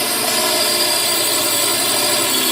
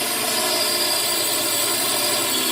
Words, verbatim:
(no speech)